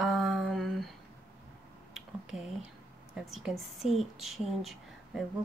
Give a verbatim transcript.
um okay, as you can see, change. I will